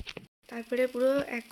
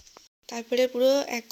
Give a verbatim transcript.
তারপরে পুরো এক